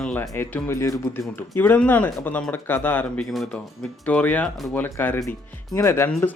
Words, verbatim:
ഉള്ള ഏറ്റവും വലിയൊരു ബുദ്ധിമുട്ടും ഇവിടെ നിന്നാണ് അപ്പോൾ നമ്മുടെ കഥ ആരംഭിക്കുന്നത് കേട്ടോ. വിക്ടോറിയ അതുപോലെ കരടി ഇങ്ങനെ രണ്ട്